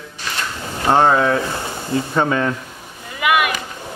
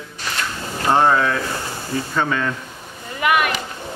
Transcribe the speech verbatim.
Alright, you can come in.